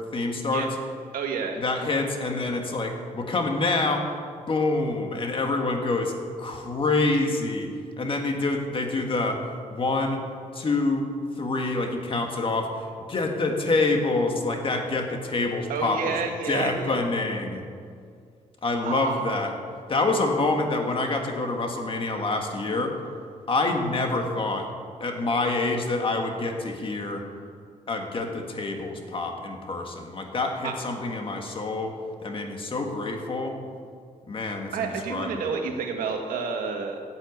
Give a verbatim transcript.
theme starts. Yeah. Oh yeah. That hits, and then it's like, we're coming now, boom, and everyone goes crazy. And then they do they do the one, two, three, like he counts it off. Get the tables, like that. Get the tables oh, pop yeah, was yeah. deafening. I love that. That was a moment that when I got to go to WrestleMania last year, I never thought at my age that I would get to hear uh, Get the Tables pop in person. Like that hit something in my soul that made me so grateful. Man, it's I, I do want to know what you think about uh,